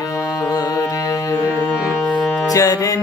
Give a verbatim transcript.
चरण